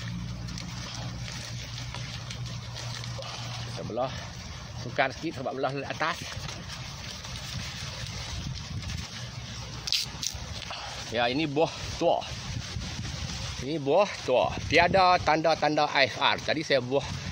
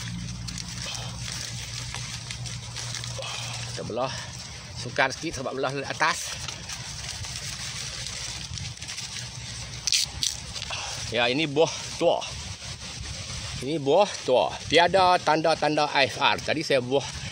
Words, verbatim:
Belah sukar sikit sebab belah dari atas. Ya, ini buah tua. Ini buah tua. Tiada tanda-tanda I S R. Tadi saya buah